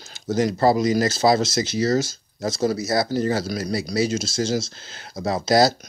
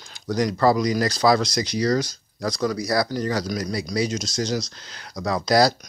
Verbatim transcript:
within probably the next five or six years. That's going to be happening. You're going to have to make major decisions about that.